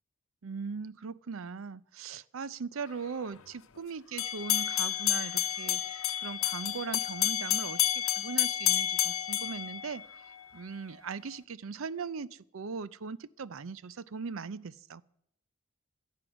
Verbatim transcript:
음 그렇구나. 아 진짜로 집 꾸미기에 좋은 가구나 이렇게 그런 광고랑 경험담을 어떻게 구분할 수 있는지 좀 궁금했는데 음 알기 쉽게 좀 설명해 주고 좋은 팁도 많이 줘서 도움이 많이 됐어.